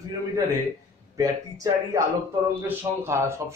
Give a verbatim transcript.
কিলোমিটারে ব্যাটিচারী আলোক তরঙ্গের সংখ্যা সব